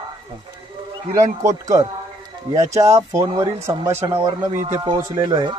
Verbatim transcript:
किरण कोटकर याच्या फोनवरील संभाषणावरनं मी इथे पोहोचलेलो आहे.